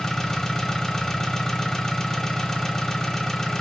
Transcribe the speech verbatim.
(no speech)